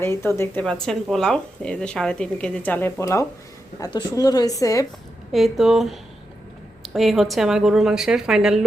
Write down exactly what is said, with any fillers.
এই তো দেখতে পাচ্ছেন পোলাও, এই যে সাড়ে তিন কেজি চালের পোলাও, এত সুন্দর হয়েছে। এই তো এই হচ্ছে আমার গরুর মাংসের ফাইনাল লুক।